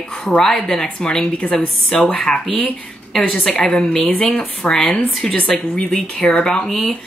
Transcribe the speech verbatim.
cried the next morning because I was so happy. It was just like, I have amazing friends who just like really care about me